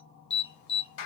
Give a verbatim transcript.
(no speech)